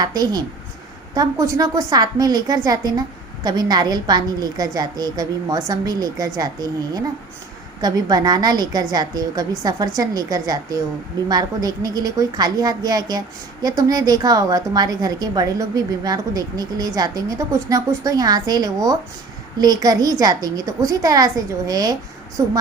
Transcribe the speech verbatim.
आते हैं तो हम कुछ ना कुछ साथ में लेकर जाते ना, कभी नारियल पानी लेकर जाते हैं, कभी मौसम्बी लेकर जाते हैं, है ना, कभी बनाना लेकर जाते हो, कभी सफ़रचंद लेकर जाते हो। बीमार को देखने के लिए कोई खाली हाथ गया क्या? या तुमने देखा होगा तुम्हारे घर के बड़े लोग भी बीमार को देखने के लिए जाते होंगे तो कुछ ना कुछ तो यहाँ से ले वो लेकर ही जाते होंगे। तो उसी तरह से जो है